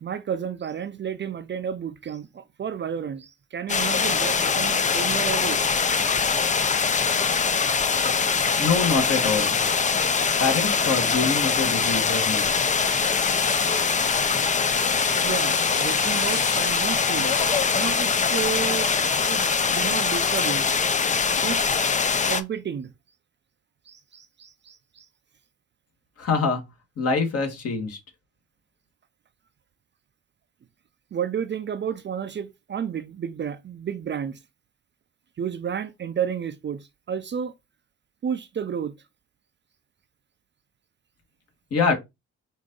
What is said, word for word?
My cousin parents let him attend a boot camp for Valorant. Can you imagine that happening in your age? No, not at all. Parents thought gaming was a disease earlier. Yeah, breaking out and new skills. And it's, uh, you know, basically, it's competing. Haha, life has changed. What do you think about sponsorship on big big bra- big brands? Huge brand entering esports also push the growth. Yeah,